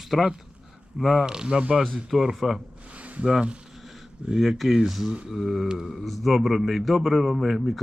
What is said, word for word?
субстрат на, на базі торфа, да, який з, е, здобрений добривами,